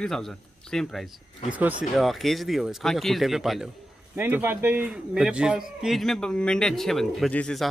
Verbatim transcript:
Three thousand same price. इसको cage दियो इसको, हाँ, केज पे पाले हो? नहीं नहीं बात भाई, मेरे पास केज में मेंढे अच्छे बनते हैं।